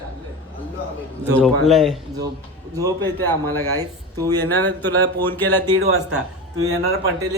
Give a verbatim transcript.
झोपलाय झोप झोप येते आम्हाला गाईस. तू येणार, तुला फोन केला दीड वाजता, तू येणार पटेल